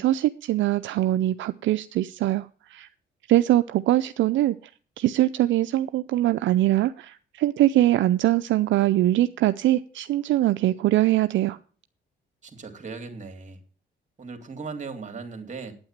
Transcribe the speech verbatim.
서식지나 자원이 바뀔 수도 있어요. 그래서 복원 시도는 기술적인 성공뿐만 아니라 생태계의 안전성과 윤리까지 신중하게 고려해야 돼요. 진짜 그래야겠네. 오늘 궁금한 내용 많았는데